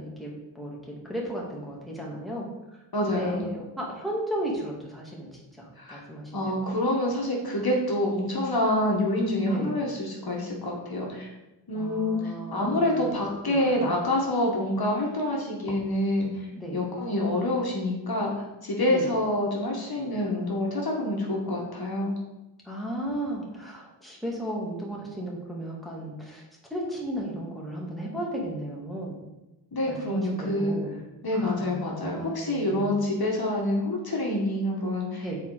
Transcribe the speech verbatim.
이게 뭐 이렇게 그래프 같은 거 되잖아요. 근데 맞아요. 아 현저히 줄었죠 사실은 진짜 말씀하신 아 대로. 그러면 사실 그게 또 엄청난 요인 중에 네. 하나였을 수가 있을 것 같아요. 음 아 아무래도 밖에 그렇구나. 나가서 뭔가 활동하시기에는 네. 여건이 어려우시니까 네. 집에서 좀 할 수 있는 운동을 찾아보면 좋을 것 같아요. 아 집에서 운동할 수 있는 거 그러면 약간 스트레칭이나 이런 거를 한번 해 봐야 되겠네요 네 그럼요. 말씀하신 그 대로. 네 맞아요, 아 맞아요. 혹시 요런 집에서 하는 홈 트레이닝 한번 네.